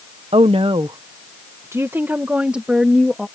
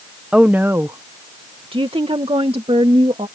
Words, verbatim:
Oh no. Do you think I'm going to burn you all